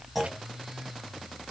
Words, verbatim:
(no speech)